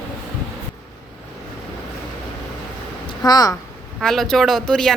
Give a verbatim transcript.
હા હાલો જોડો તુરિયા